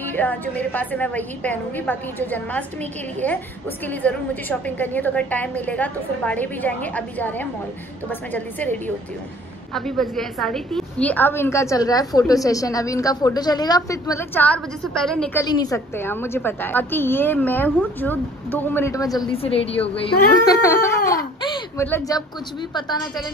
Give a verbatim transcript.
जो मेरे पास है मैं वही पहनूंगी। बाकी जो जन्माष्टमी के लिए है उसके लिए ज़रूर मुझे शॉपिंग करनी है, तो अगर टाइम मिलेगा तो फिर बाड़े भी जाएंगे। अभी जा रहे हैं मॉल, तो बस मैं जल्दी से रेडी होती हूँ। अभी बज गए साढ़े तीन। ये अब इनका चल रहा है फोटो सेशन। अभी इनका फोटो चलेगा, फिर मतलब चार बजे से पहले निकल ही नहीं सकते हैं, मुझे पता है। बाकी ये मैं हूँ जो दो मिनट में जल्दी से रेडी हो गई हूँ। मतलब जब कुछ भी पता ना चले